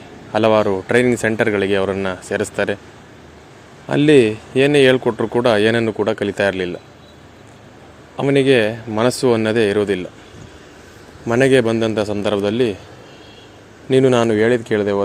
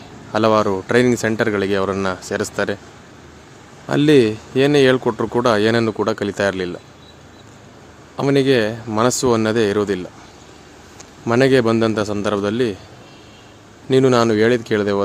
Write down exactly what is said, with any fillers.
ಹಲವಾರು ಟ್ರೈನಿಂಗ್ ಸೆಂಟರ್ಗಳಿಗೆ ಅವರನ್ನು ಸೇರಿಸ್ತಾರೆ. ಅಲ್ಲಿ ಏನೇ ಹೇಳ್ಕೊಟ್ರೂ ಕೂಡ ಏನನ್ನು ಕೂಡ ಕಲಿತಾ ಇರಲಿಲ್ಲ. ಅವನಿಗೆ ಮನಸ್ಸು ಅನ್ನೋದೇ ಇರೋದಿಲ್ಲ. ಮನೆಗೆ ಬಂದಂಥ ಸಂದರ್ಭದಲ್ಲಿ ನೀನು ನಾನು ಹೇಳಿದ ಕೇಳದೆ